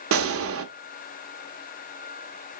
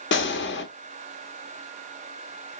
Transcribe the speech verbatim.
(no speech)